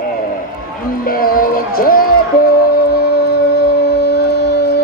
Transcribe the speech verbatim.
Now on top.